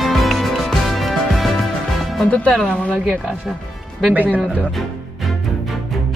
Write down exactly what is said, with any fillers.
¿Cuánto tardamos de aquí a casa? veinte minutos.